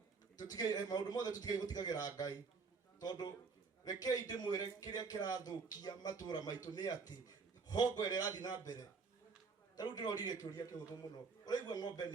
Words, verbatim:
tutige maundu mothe tutige gutigagira Ngai tondu rekei ndimwire kiria kirathukia matura maitu ni ati hongo ire rathi na mbere taru ndirorire kiuria kihuthu muno uraigua ng'ombe